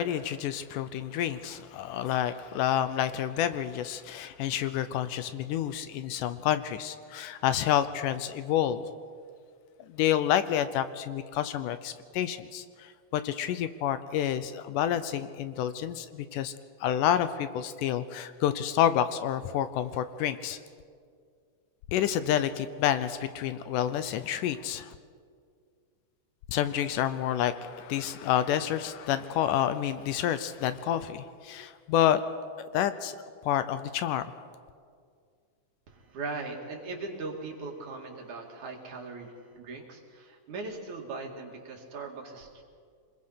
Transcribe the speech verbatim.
introduce protein drinks uh, like um, lighter beverages and sugar conscious menus in some countries. As health trends evolve, they'll likely adapt to meet customer expectations. But the tricky part is balancing indulgence because a lot of people still go to Starbucks or for comfort drinks. It is a delicate balance between wellness and treats. Some drinks are more like these uh, desserts than co- uh, I mean desserts than coffee, but that's part of the charm. Right, and even though people comment about high calorie drinks, many still buy them because Starbucks is